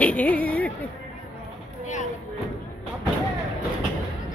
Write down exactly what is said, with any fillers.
Yeah.